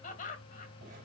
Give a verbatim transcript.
(no speech)